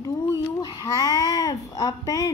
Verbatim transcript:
Do you have a pen?